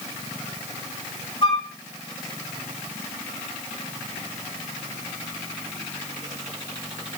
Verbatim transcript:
(no speech)